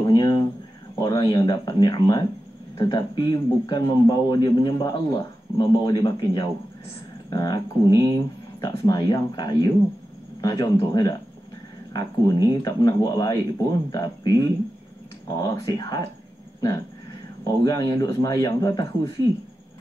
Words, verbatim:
Contohnya orang yang dapat nikmat tetapi bukan membawa dia menyembah Allah, membawa dia makin jauh. Ha, aku ni tak semayang kaya. Ha, contohnya tak? Aku ni tak pernah buat baik pun tapi oh sihat. Nah, orang yang duduk semayang tu atas kursi.